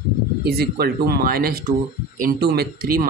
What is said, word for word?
is equal to minus two into में three